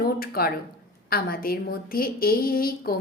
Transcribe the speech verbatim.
note করো আমাদের মধ্যে এই এই